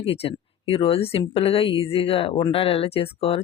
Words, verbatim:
Kitchen. ఈరోజు సింపుల్గా ఈజీగా ఉండాలి ఎలా చేసుకోవాలో